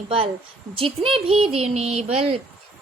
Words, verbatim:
renewable, जितने भी renewable